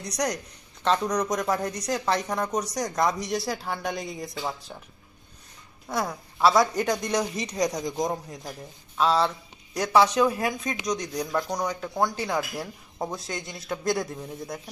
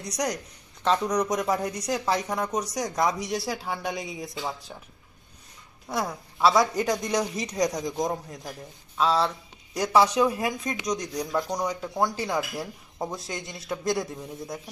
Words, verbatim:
দিছে, কার্টুনের উপরে পাঠিয়ে দিছে, পায়খানা করছে, গা ভিজেছে, ঠান্ডা লেগে গেছে বাচ্চার। হ্যাঁ, আবার এটা দিলে হিট হয়ে থাকে, গরম হয়ে থাকে। আর এর পাশেও হ্যান্ড ফিড যদি দেন বা কোনো একটা কন্টেনার দেন, অবশ্যই এই জিনিসটা বেঁধে দিবেন। এই যে দেখেন